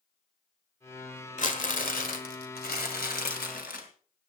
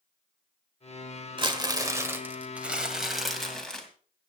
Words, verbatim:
(no speech)